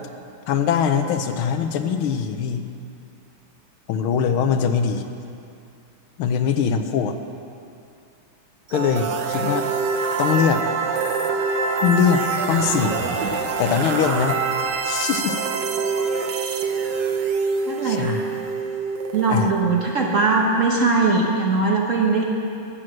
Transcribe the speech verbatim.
ทำได้นะแต่สุดท้ายมันจะไม่ดีพี่ผมรู้เลยว่ามันจะไม่ดีมันเรียนไม่ดีทั้งคู่ก็เลยคิดว่าต้องเลือกเลือกต้องเสี่ยงแต่ตอนนี้เลือกแล้วไม่เป็นไรลองดูถ้าเกิดว่าไม่ใช่อย่างน้อยเราก็ยังได้